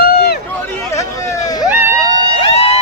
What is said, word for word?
जोड़ी है।